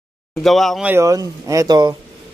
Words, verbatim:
Gawa ko ngayon, eto,